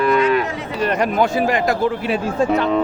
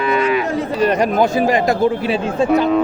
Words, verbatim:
দেখেন মহসিন ভাই একটা গরু কিনে দিয়েছে।